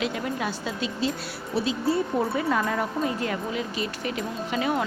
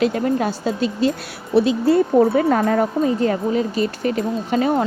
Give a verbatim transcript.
যাবেন রাস্তার দিক দিয়ে, ওদিক দিয়েই পড়বে নানা রকম এই যে অ্যাভোলের গেট ফেট এবং ওখানেও